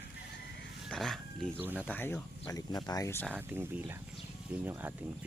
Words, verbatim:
Tara, ligo na tayo. Balik na tayo sa ating villa. Yun yung ating